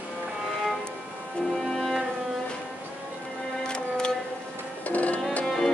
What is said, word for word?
(no speech)